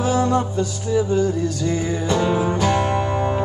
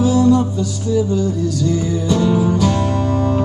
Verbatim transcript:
The festivities here.